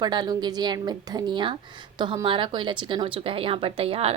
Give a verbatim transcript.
पर डालूँगी जी एंड में धनिया। तो हमारा कोयला चिकन हो चुका है यहाँ पर तैयार।